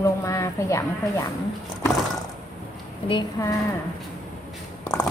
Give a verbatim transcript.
ลงมาขยำขยำสวัสดีค่ะ